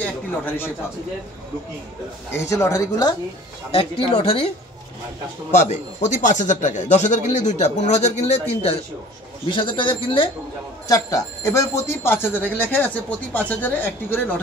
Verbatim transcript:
একটি লটারি সে পাবে। এই হচ্ছে লটারিগুলো, একটি লটারি পাবে প্রতি পাঁচ হাজার টাকায়। দশ হাজার কিনলে দুইটা, পনেরো হাজার কিনলে তিনটা, বিশ হাজার টাকার কিনলে চারটা, এভাবে প্রতি পাঁচ হাজার লেখা আছে প্রতি পাঁচ হাজারে একটি করে লটারি।